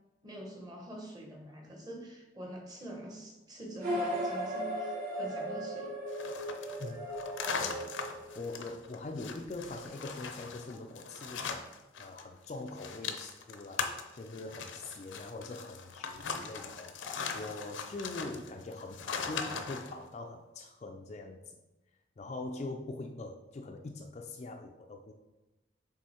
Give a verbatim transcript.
没有什么喝水的嘛，可是我那吃了那个次之后，我真的是很想喝水。嗯，我我我还有一个发现一个现象，就是如果吃一种呃很重口味的食物啦，就是很咸啊，或者是很甜之类的，我就感觉很经常会饱到很撑这样子，然后就不会饿，就可能一整个下午我都不